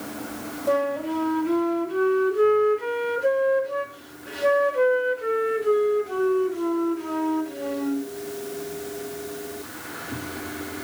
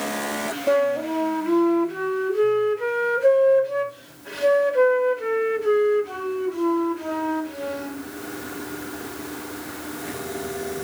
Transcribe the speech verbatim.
(no speech)